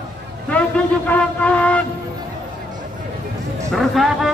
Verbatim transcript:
Setuju kawan-kawan? Bergabung.